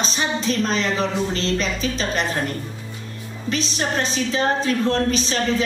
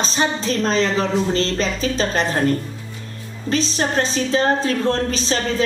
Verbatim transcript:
असाध्यै माया गर्नुहुने व्यक्तित्वका धनी विश्व प्रसिद्ध त्रिभुवन विश्वविद्यालय